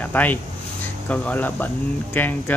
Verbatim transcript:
tay, còn gọi là bệnh can cơ